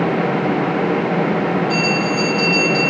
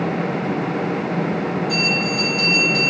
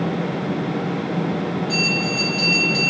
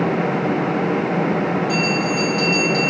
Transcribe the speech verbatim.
(no speech)